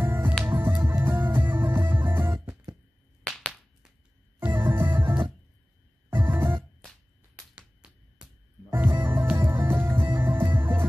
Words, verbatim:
(no speech)